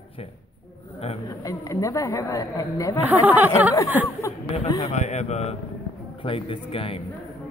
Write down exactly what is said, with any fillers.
Shit. Um, and, and never have I, and never have I ever, never have I ever played this game.